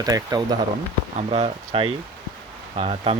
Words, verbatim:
এটা একটা উদাহরণ। আমরা চাই তামিল